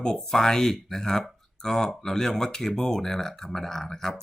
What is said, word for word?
ระบบไฟนะครับก็เราเรียกว่าเคเบิลเนี่ยแหละธรรมดานะครับ